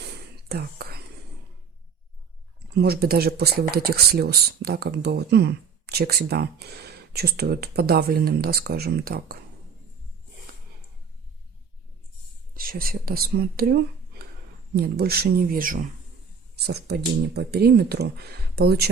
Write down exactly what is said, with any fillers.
Так. Может быть, даже после вот этих слез, да, как бы вот, ну, человек себя чувствует подавленным, да, скажем так. Сейчас я досмотрю. Нет, больше не вижу совпадений по периметру. Получается,